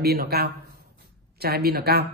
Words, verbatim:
pin nó cao, chai pin nó cao